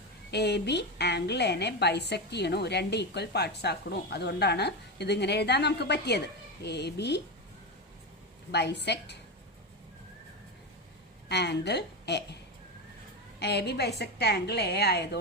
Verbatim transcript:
A B angle എനെ bisect ചെയ്യണു, രണ്ട് ഈക്വൽ പാർട്സ് ആക്കണു. അതുകൊണ്ടാണ് ഇതിങ്ങനെ എഴുതാൻ നമുക്ക് പറ്റിയത്. A B bisect angle A. A B bisect angle A ആയതുകൊണ്ട്